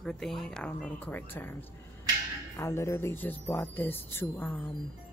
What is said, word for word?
thing. I don't know the correct terms. I literally just bought this to um